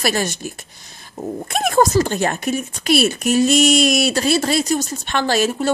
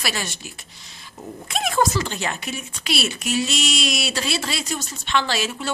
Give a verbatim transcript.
على رجليك. وكاين اللي كيوصل دغيا، كاين اللي ثقيل، كاين اللي دغيا دغيا تيوصل سبحان الله. يعني كل